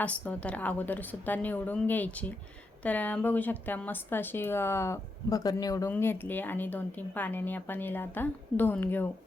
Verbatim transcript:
असतो तर अगोदरसुद्धा निवडून घ्यायची. तर बघू शकता मस्त अशी भकर निवडून घेतली आणि दोन तीन पाण्याने आपण हिला आता धुवून घेऊ.